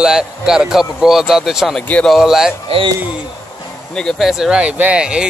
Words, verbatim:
Got a couple bros out there trying to get all that. Hey, nigga, pass it right back. Hey.